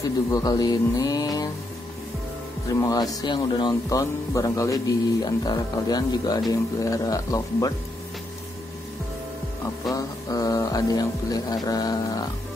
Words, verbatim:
Video gue kali ini, terima kasih yang udah nonton. Barangkali di antara kalian juga ada yang pelihara lovebird, apa uh, ada yang pelihara